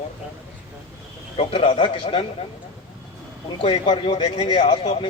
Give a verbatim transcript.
doctor Radha Krishnan, उनको एक बार जो देखेंगे आज तो अपने